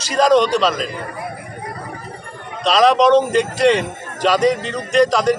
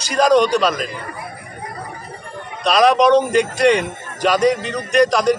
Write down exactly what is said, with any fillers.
অংশীদারও হতে পারলেন না। তারা বরং দেখলেন যাদের বিরুদ্ধে তাদের